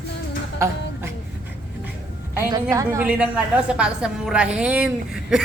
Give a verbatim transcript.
Ah, ay, ay, ay, ay, bibili ng ano, sapatos na murahin.